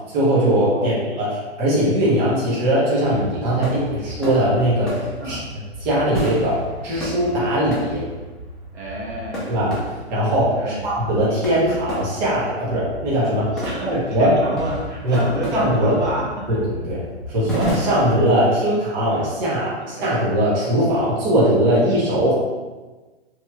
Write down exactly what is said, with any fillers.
最后就变没了。而且月娘其实就像你刚才说的那个，家里这个知书达理，哎，对吧？然后上得天堂，下不是那叫什么？上得上得吧？对对对，说错了，上得厅堂，下下得厨房，坐得一手。